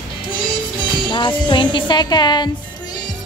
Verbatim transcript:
Last twenty seconds.